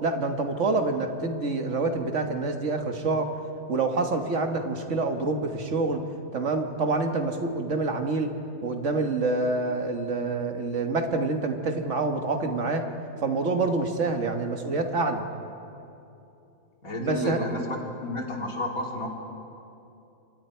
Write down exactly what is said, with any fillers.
لا ده انت مطالب انك تدي الرواتب بتاعت الناس دي اخر الشهر، ولو حصل في عندك مشكله او دروب في الشغل تمام، طبعا انت المسؤول قدام العميل وقدام ال ال المكتب اللي انت متفق معاه ومتعاقد معاه، فالموضوع برضو مش سهل، يعني المسؤوليات اعلى. هي دي بس اللي الناس بقت بتفتح مشروع خاص ان هو